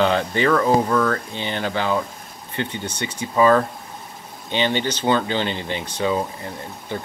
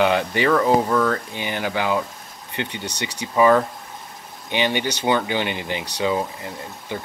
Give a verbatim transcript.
Uh, they were over in about fifty to sixty par, and they just weren't doing anything. So, and they're